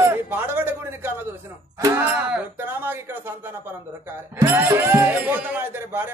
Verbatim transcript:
ఈ పాడబడ్డ గుడిని కన్నా చూసినాం ఇక్కడ సంతాన పరం దొరకాలి భార్య